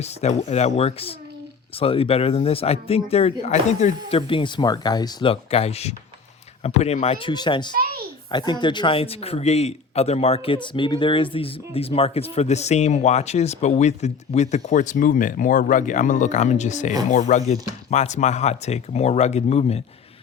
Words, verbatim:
that that works slightly better than this. I think they're I think they're they're being smart, guys. Look, guys, I'm putting in my two cents. I think they're trying to create other markets. Maybe there is these these markets for the same watches, but with the with the quartz movement, more rugged. I'm gonna look. I'm gonna just say it. More rugged. That's my hot take. More rugged movement.